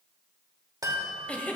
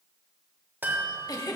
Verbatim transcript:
(no speech)